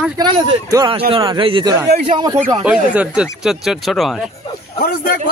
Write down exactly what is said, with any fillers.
হাঁস কেনা আছে তোর হাঁস তোর হাঁস ওই যে তোর হাঁস ওই যে আমার ছোট হাঁস ওই যে ছোট ছোট হাঁস